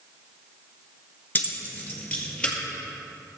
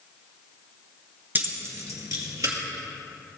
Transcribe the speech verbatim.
(no speech)